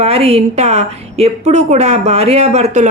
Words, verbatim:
వారి ఇంట ఎప్పుడు కూడా భార్యాభర్తలు